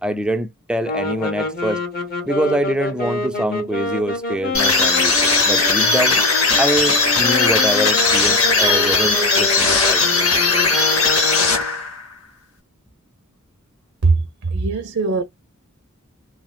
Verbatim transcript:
I didn't tell anyone at first because I didn't want to sound crazy or scare my family. But deep down, I knew whatever experience uh, wasn't just my type. Yes, you are